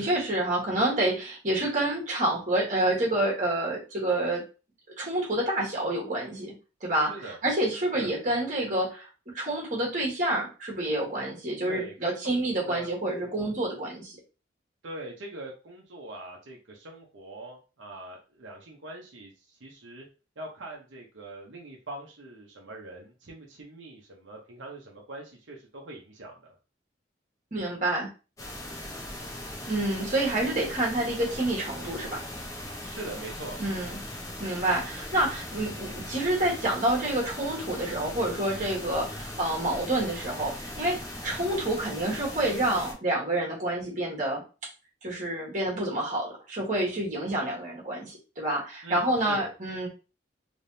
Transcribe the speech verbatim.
确是哈，可能得也是跟场合呃，这个呃，这个冲突的大小有关系，对吧？是的，而且是不是也跟这个冲突的对象儿是不是也有关系？就是对，比较亲跟密的关系，或者是工作的关系。对，这个工作啊，这个生活啊，两性关系其实要看这个另一方是什么人，亲不亲密，什么平常是什么关系，确实都会影响的。明白。嗯，所以还是得看他的一个亲密程度，是吧？是的，没错。嗯，明白。那嗯嗯，其实在讲到这个冲突的时候，或者说这个呃矛盾的时候，因为冲突肯定是会让两个人的关系变得就是变得不怎么好的，是会去影响两个人的关系，对吧？然嗯，后呢，是。嗯。